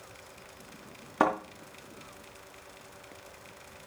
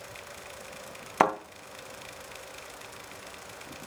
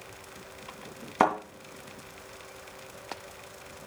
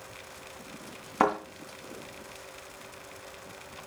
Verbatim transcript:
(no speech)